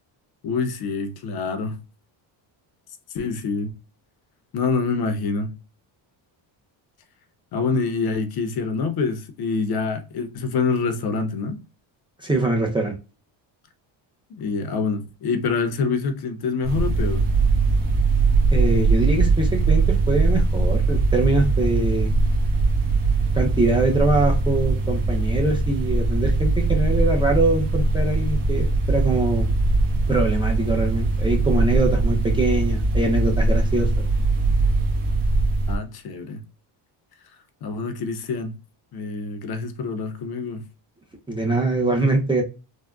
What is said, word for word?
Uy, sí, claro. Sí, sí. No, no me imagino. Ah, bueno, y ahí qué hicieron, ¿no? Pues, y ya, eso fue en el restaurante, ¿no? Sí, fue en el restaurante. Y, ah, bueno, y pero el servicio al cliente es mejor o peor. Eh, yo diría que el servicio al cliente fue mejor en términos de cantidad de trabajo, compañeros y atender gente en general. Era raro encontrar a alguien que fuera como problemático realmente. Hay como anécdotas muy pequeñas, hay anécdotas graciosas. Ah, chévere. Ah, bueno, Cristian, eh, gracias por hablar conmigo. De nada, igualmente